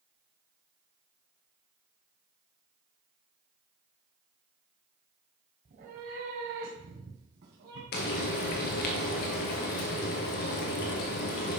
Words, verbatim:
(no speech)